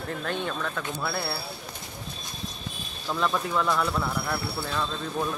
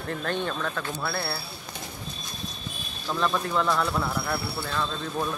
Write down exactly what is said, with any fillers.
नहीं, हमने तो घुमाने हैं। कमलापति वाला हाल बना रखा है बिल्कुल। यहाँ पे भी बोल